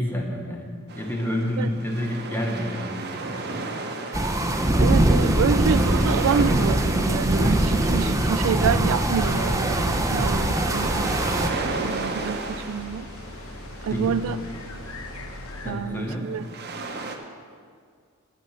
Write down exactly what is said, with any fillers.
zaten. Ya beni öldürmek ya da gerçekten. Evet, öldürüyorsun. Adam gibi bakıyorum yani. Hiçbir şeyler yapmıyorum. Ay bu arada... Ya,